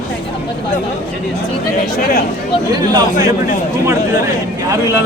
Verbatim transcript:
ಯಾರು ಇಲ್ಲ